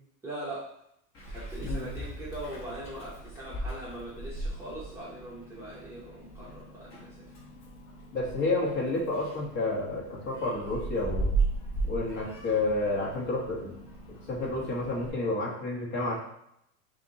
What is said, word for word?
لا لا، هبتدي سنتين كده وبعدين وقفت سنة بحالها ما بدرسش خالص، بعدين قمت بقى ايه مقرر بقى اني اسافر. بس هي مكلفة أصلا ك... كسفر لروسيا و... وإنك آه، عشان تروح تسافر روسيا مثلا ممكن يبقى معاك رينج كام